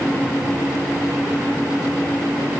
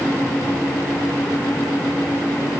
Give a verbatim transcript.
(no speech)